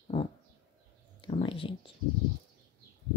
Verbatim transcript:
Ó, calma aí, gente.